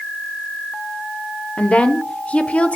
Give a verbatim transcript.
And then he appealed